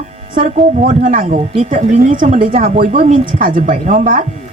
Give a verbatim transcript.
सोरखौ भट होनांगौ बिनि सोमोन्दै जोंहा बयबो मिन्थिखाजोब्बाय नङा होमबा